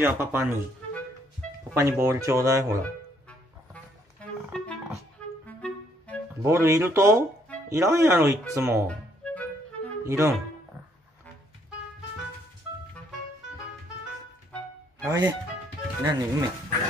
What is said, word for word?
じゃあパパに、パパにボールちょうだい、ほら。ボールいると？いらんやろ、いっつも。いるん。あげ。なに、梅。